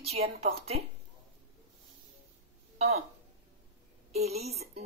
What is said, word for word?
Tu aimes porter? un. Élise